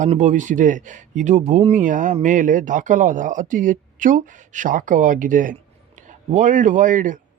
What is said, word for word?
ಅನುಭವಿಸಿದೆ. ಇದು ಭೂಮಿಯ ಮೇಲೆ ದಾಖಲಾದ ಅತಿ ಹೆಚ್ಚು ಶಾಖವಾಗಿದೆ. World wide